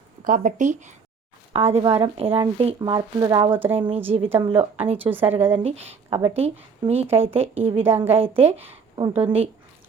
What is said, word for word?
కాబట్టి ఆదివారం ఎలాంటి మార్పులు రాబోతున్నాయి మీ జీవితంలో అని చూశారు కదండి. కాబట్టి మీకైతే ఈ విధంగా అయితే ఉంటుంది.